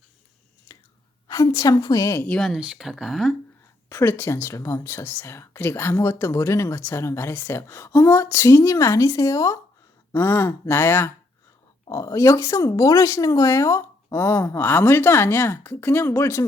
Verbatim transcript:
한참 후에 이와누시카가 플루트 연주를 멈췄어요. 그리고 아무것도 모르는 것처럼 말했어요. "어머, 주인님 아니세요?" "응, 나야." "어 여기서 뭘 하시는 거예요?" "어 아무 일도 아니야. 그 그냥 뭘 좀